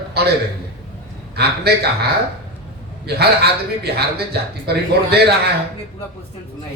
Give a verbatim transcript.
पड़े रहिए। आपने कहा कि हर आदमी बिहार में जाति पर ही वोट दे रहा है।